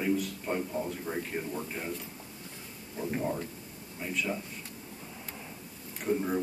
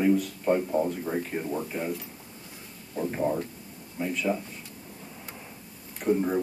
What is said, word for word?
He was played Paul was a great kid, worked at it, worked hard, made shots. Couldn't dribble.